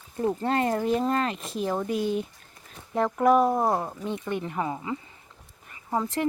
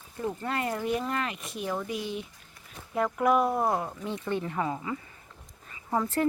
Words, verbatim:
ปลูกง่ายเลี้ยงง่ายเขียวดีแล้วก็มีกลิ่นหอมหอมชื่น